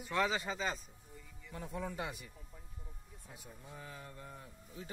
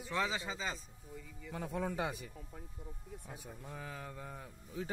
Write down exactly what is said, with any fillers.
ছয় হাজার সাথে আছে মানে ফলনটা আছে। আচ্ছা মানে ওইটা